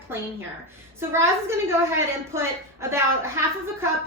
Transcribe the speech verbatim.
plain here. So Roz is going to go ahead and put about a half of a cup